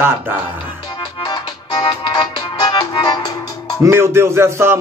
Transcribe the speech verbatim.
Meu Deus, essa